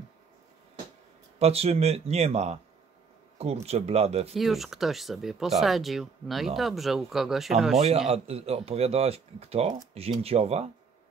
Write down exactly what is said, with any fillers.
Patrzymy, nie ma. Kurczę blade w Już ktoś sobie posadził. Tak. No, no i dobrze, u kogoś a rośnie. A moja, a opowiadałaś kto? Zięciowa?